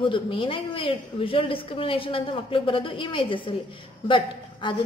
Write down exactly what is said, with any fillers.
ಹೌದು, ಮೇನ್ ಆಗಿ visual discrimination ಅಂತ ಮಕ್ಳಿಗೆ ಬರೋದು ಇಮೇಜಸ್ ಅಲ್ಲಿ. ಬಟ್ ಅದು